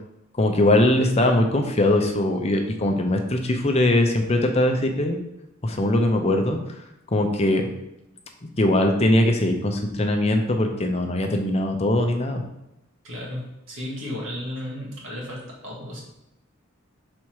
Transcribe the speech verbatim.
Como que igual estaba muy confiado y, su, y, y como que el maestro Chifu le siempre trataba de decirle, o según lo que me acuerdo, como que, que igual tenía que seguir con su entrenamiento porque no, no había terminado todo ni nada. Claro, sí, que igual a él le faltaba, pues.